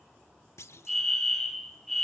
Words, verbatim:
(no speech)